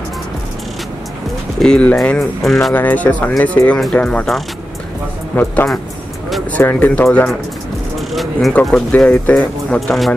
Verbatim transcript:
ఈ లైన్ ఉన్న గణేషెస్ అన్నీ సేమ్ ఉంటాయి అన్నమాట. మొత్తం సెవెంటీన్ థౌజండ్ ఇంకా కొద్దిగా అయితే మొత్తం